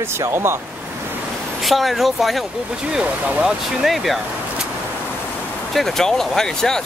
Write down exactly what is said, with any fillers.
桥嘛，上来之后发现我过不去，我操！我要去那边，这个着了，我还给下去。